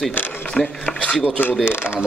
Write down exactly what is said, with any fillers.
ついてですね、七五調であの